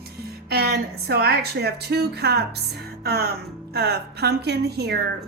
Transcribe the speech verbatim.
And so I actually have two cups um, of pumpkin here